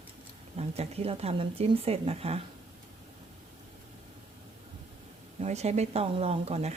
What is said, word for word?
หลังจากที่เราทำน้ำจิ้มเสร็จนะคะน้อยใช้ใบตองรองก่อนนะคะ